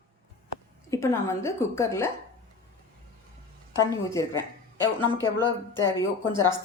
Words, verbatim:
இப்போ நான் வந்து குக்கரில் தண்ணி ஊற்றிருக்கிறேன். நமக்கு எவ்வளோ தேவையோ கொஞ்சம் ரசம்